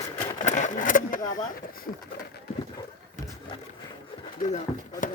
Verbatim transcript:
Ini apa? Dia